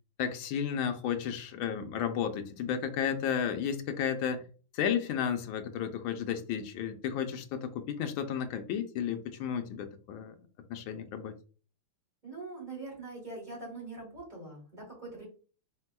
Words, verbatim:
так сильно хочешь, э, работать? У тебя какая-то есть какая-то цель финансовая, которую ты хочешь достичь? Э, ты хочешь что-то купить, на что-то накопить, или почему у тебя такое отношение к работе? Ну, наверное, я я давно не работала, да, какое-то время